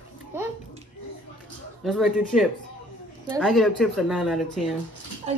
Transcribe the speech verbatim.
What? Let's rate your chips. Yes. I give chips a nine out of ten.